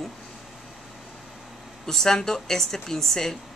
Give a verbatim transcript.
usando este pincel